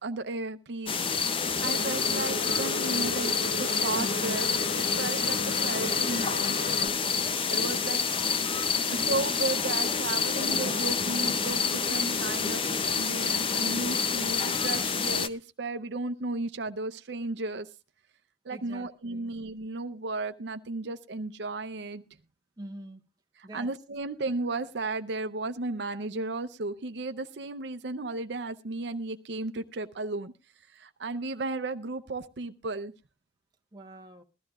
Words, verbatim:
on the air, please. I felt like ten minutes just passed there. It felt like a charity moment. It was like so good that traveling will give me this different kind of experience, a new city, fresh place where we don't know each other, strangers. Like no Exactly. email, no work, nothing, just enjoy it. Hmm. And the That's same thing was that there was my manager also. He gave the same reason holiday as me and he came to trip alone. And we were a group of people. wow.